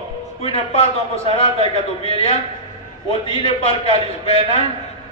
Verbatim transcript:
που είναι πάνω από σαράντα εκατομμύρια, ότι είναι παρκαρισμένα